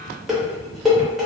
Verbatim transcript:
(no speech)